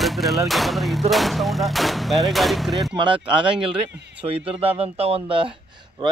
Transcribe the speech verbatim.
ಎಲ್ಲರಿಗೆ ಏನಂದ್ರೆ ಇದ್ರಂಥ ಒಂದು ಬೇರೆ ಗಾಡಿ ಕ್ರಿಯೇಟ್ ಮಾಡೋಕೆ ಆಗಂಗಿಲ್ಲ ರೀ. ಸೊ ಇದ್ರದ್ದಾದಂಥ ಒಂದು